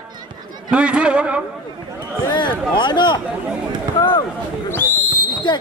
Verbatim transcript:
দুই জিরো হয় না